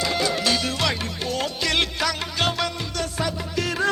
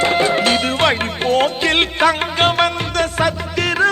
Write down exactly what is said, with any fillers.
இது வழி போக்கில் தங்க வந்த சத்திர